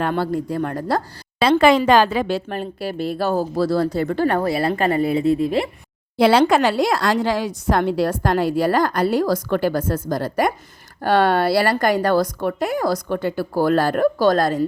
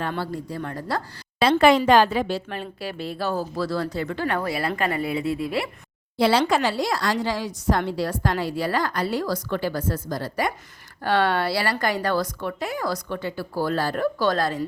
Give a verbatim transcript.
ಆರಾಮಾಗಿ ನಿದ್ದೆ ಮಾಡೋದನ್ನ. ಯಲಹಂಕದಿಂದ ಆದರೆ ಬೇತಮಂಗಲಕ್ಕೆ ಬೇಗ ಹೋಗ್ಬೋದು ಅಂತ ಹೇಳ್ಬಿಟ್ಟು ನಾವು ಯಲಹಂಕನಲ್ಲಿ ಇಳಿದಿದ್ದೀವಿ. ಯಲಹಂಕನಲ್ಲಿ ಆಂಜನೇಯ ಸ್ವಾಮಿ ದೇವಸ್ಥಾನ ಇದೆಯಲ್ಲ, ಅಲ್ಲಿ ಹೊಸಕೋಟೆ ಬಸ್ಸಸ್ ಬರುತ್ತೆ. ಯಲಹಂಕದಿಂದ ಹೊಸಕೋಟೆ, ಹೊಸಕೋಟೆ ಟು ಕೋಲಾರ, ಕೋಲಾರಿಂದ